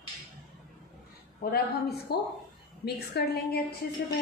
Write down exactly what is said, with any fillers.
और अब हम इसको मिक्स कर लेंगे अच्छे से।